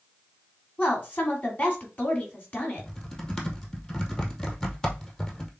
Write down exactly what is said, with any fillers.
Well, some of the best authorities has done it.